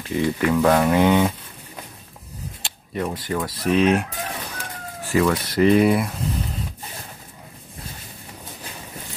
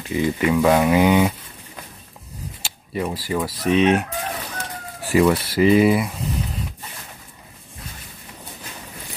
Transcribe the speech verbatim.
ditimbangi ya wesi-wesi si-wesi